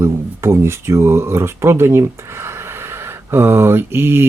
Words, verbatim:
повністю розпродані. І